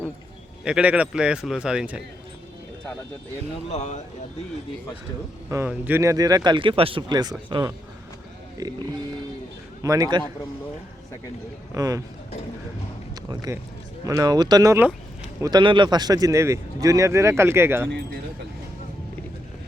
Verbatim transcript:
ఎక్కడెక్కడ ప్లేస్లు సాధించాయి? చాలా ఎన్నూరులో అది ఇది ఫస్ట్ జూనియర్ ధీర కలికి first place, Manika second. Okay, మన ఉత్తన్నూరులో ఉత్తన్నూరులో ఫస్ట్ వచ్చింది ఏవి? జూనియర్ ధీర కలికే కదా.